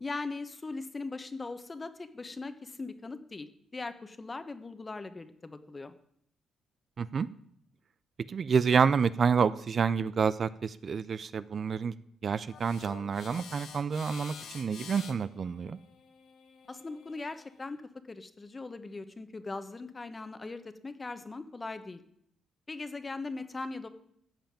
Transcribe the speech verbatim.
Yani su listenin başında olsa da tek başına kesin bir kanıt değil. Diğer koşullar ve bulgularla birlikte bakılıyor. Hı hı. Peki bir gezegende metan ya da oksijen gibi gazlar tespit edilirse bunların gerçekten canlılardan mı kaynaklandığını anlamak için ne gibi yöntemler kullanılıyor? Aslında bu konu gerçekten kafa karıştırıcı olabiliyor. Çünkü gazların kaynağını ayırt etmek her zaman kolay değil. Bir gezegende metan ya da